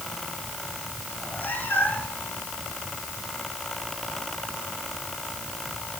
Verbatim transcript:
(no speech)